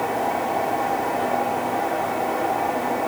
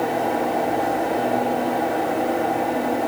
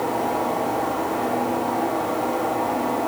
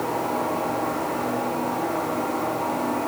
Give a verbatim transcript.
(no speech)